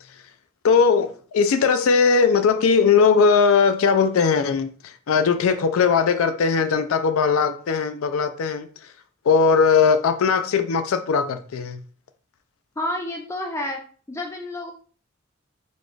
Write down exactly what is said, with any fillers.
तो इसी तरह से मतलब कि उन लोग अ, क्या बोलते हैं, अ, झूठे खोखले वादे करते हैं, जनता को बहलाते हैं बगलाते हैं, और अ, अपना सिर्फ मकसद पूरा करते हैं। हाँ ये तो है। जब इन लोग